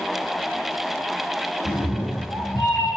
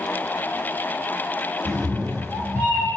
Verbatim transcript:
(no speech)